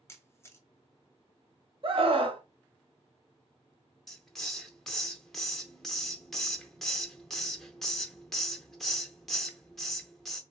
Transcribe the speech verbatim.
(no speech)